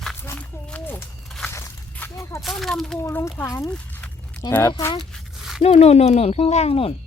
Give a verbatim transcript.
ลำพูเนี่ยค่ะต้นลำพูลุงขวัญเห็นไหมคะนู่นนู่นนู่นนู่นข้างล่างนู่น